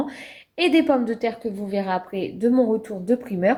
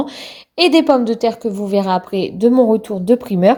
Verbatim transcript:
et des pommes de terre que vous verrez après de mon retour de primeur.